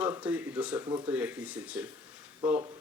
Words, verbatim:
i dosięgnąć jakiś cel. Bo